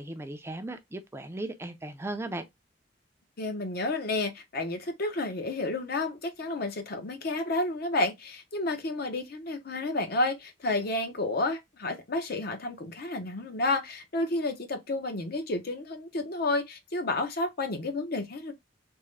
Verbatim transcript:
Khi mà đi khám á, giúp quản lý được an toàn hơn á bạn. OK, mình nhớ rồi nè, bạn giải thích rất là dễ hiểu luôn đó, chắc chắn là mình sẽ thử mấy cái app đó luôn đó bạn. Nhưng mà khi mà đi khám đa khoa đó bạn ơi, thời gian của hỏi bác sĩ hỏi thăm cũng khá là ngắn luôn đó, đôi khi là chỉ tập trung vào những cái triệu chứng thính chính thôi, chứ bỏ sót qua những cái vấn đề khác luôn.